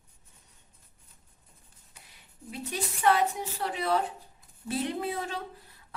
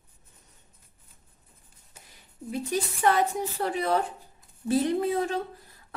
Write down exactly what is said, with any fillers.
Bitiş saatini soruyor. Bilmiyorum.